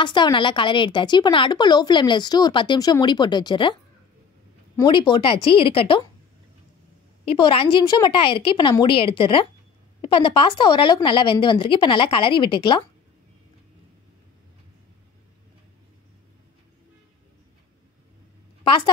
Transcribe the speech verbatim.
பாஸ்தாவை நல்லா கலரி எடுத்தாச்சு. இப்போ நான் அடுப்பை லோ ஃப்ளேமில் வச்சுட்டு ஒரு பத்து நிமிஷம் மூடி போட்டு வச்சிடுறேன். மூடி போட்டாச்சு, இருக்கட்டும். இப்போ ஒரு அஞ்சு நிமிஷம் மட்டும் ஆயிருக்கு. இப்போ நான் மூடி எடுத்துடுறேன். இப்போ அந்த பாஸ்தா ஓரளவுக்கு நல்லா வெந்து வந்திருக்கு. இப்போ நல்லா கலரி விட்டுக்கலாம். பாஸ்தா